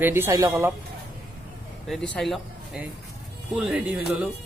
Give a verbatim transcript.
ready চাই লওক অলপ ৰেডি চাই লওক এই ফুল ৰেডি হৈ গলো